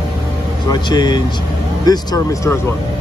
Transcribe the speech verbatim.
So I change, this term it starts what?